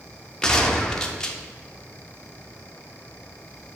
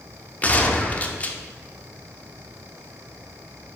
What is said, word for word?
(no speech)